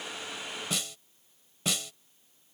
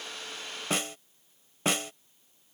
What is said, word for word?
(no speech)